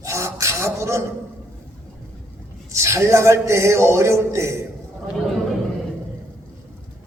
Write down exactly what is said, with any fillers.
가불은 잘 나갈 때 해요, 어려울 때 해요?